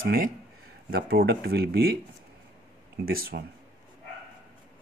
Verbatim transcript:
में the product will be this one.